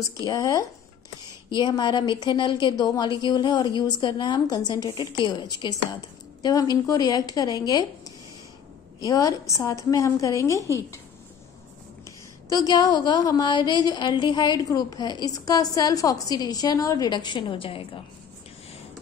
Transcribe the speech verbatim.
किया है। ये हमारा मिथेनॉल के दो मॉलिक्यूल है और यूज करना है हम कंसंट्रेटेड के ओ एच के साथ। जब हम इनको रिएक्ट करेंगे और साथ में हम करेंगे हीट, तो क्या होगा, हमारे जो एल्डिहाइड ग्रुप है इसका सेल्फ ऑक्सीडेशन और रिडक्शन हो जाएगा।